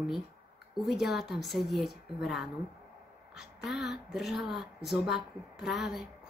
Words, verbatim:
uvidela tam sedieť vranu a tá držala zobáku práve